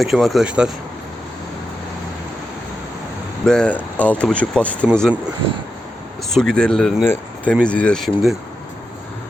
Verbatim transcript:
Selamünaleyküm arkadaşlar. Ve altı buçuk fasıtımızın su giderlerini temizleyeceğiz şimdi.